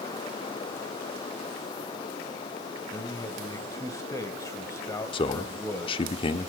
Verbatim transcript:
So she became